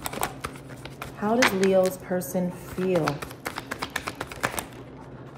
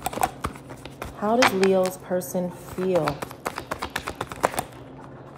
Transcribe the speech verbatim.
How does Leo's person feel?